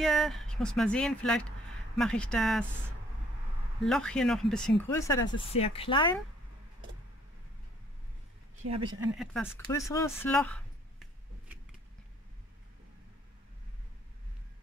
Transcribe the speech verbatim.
Hier, ich muss mal sehen, vielleicht mache ich das Loch hier noch ein bisschen größer, das ist sehr klein. Hier habe ich ein etwas größeres Loch.